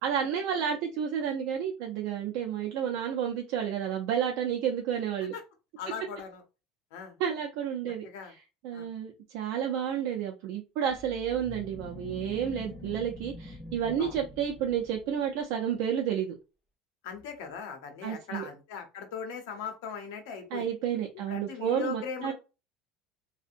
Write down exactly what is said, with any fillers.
అది అన్నయ్య వాళ్ళు ఆడితే చూసేదాన్ని గానీ, పెద్దగా అంటే మా ఇంట్లో మా నాన్న పంపించేవాళ్ళు కాదు. "అది అబ్బాయిలాట నీకెందుకు" అనేవాళ్ళు. అలా కూడాను. ఆ! అలా కూడా ఉండేది. చక్కగా ఆ! ఆహ్, చాలా బావుండేది అప్పుడు. ఇప్పుడసలు ఏముందండి బాబు! ఏం లేదు. పిల్లలకి ఇవన్నీ అవును. చెప్తే ఇప్పుడు నేను చెప్పిన వాటిలో సగం పేర్లు తెలీదు. అంతే కదా! అవన్నీ ఎక్కడ అసలు. అంతే అక్కడితోనే సమాప్తం అయినట్టు అయిపోయింది. అయిపోయినాయి. అవును. ప్రతి ఫోను వీడియో మొత్తం గేమ్‌లు